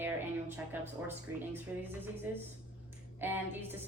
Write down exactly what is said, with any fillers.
their annual checkups or screenings for these diseases. And these